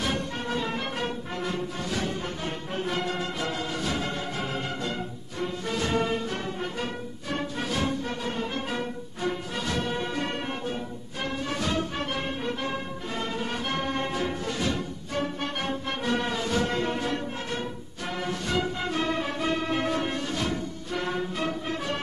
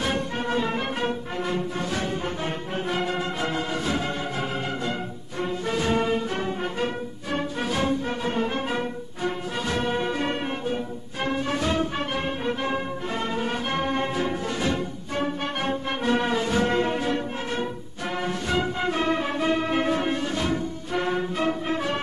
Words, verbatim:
(no speech)